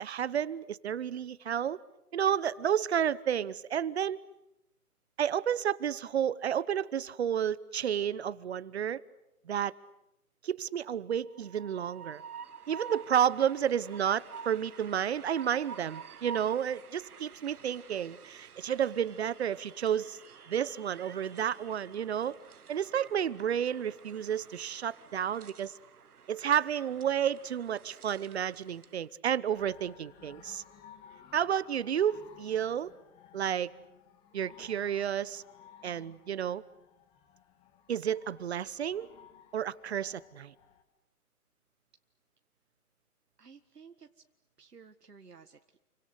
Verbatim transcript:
heaven? Is there really hell? You know, th- those kind of things. And then I opens up this whole I open up this whole chain of wonder that keeps me awake even longer. Even the problems that is not for me to mind, I mind them. You know, it just keeps me thinking. It should have been better if you chose this one over that one, you know? And it's like my brain refuses to shut down because it's having way too much fun imagining things and overthinking things. How about you? Do you feel like you're curious and, you know, is it a blessing or a curse at night? I think it's pure curiosity.